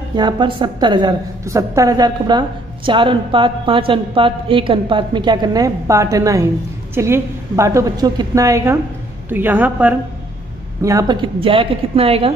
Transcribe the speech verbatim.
यहाँ पर सत्तर हजार, तो सत्तर हजार को बड़ा चार अनुपात पाँच अनुपात एक अनुपात में क्या करना है, बांटना है। चलिए बांटो बच्चों, कितना आएगा, तो यहाँ पर यहाँ पर जया का कितना आएगा,